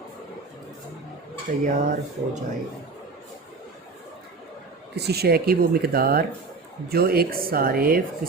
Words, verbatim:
तैयार हो जाएगा। किसी शय की वो मिकदार जो एक सारिफ